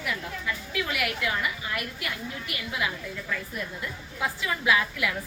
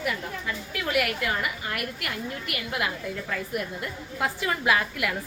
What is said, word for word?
ഇതുണ്ടോ, അടിപൊളി ഐറ്റമാണ്. ആയിരത്തി അഞ്ഞൂറ്റി എൺപതാണ് ഇതിന്റെ പ്രൈസ് വരുന്നത്. First one ബ്ലാക്കിലാണ്.